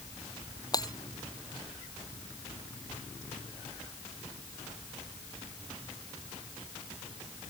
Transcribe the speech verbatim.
(no speech)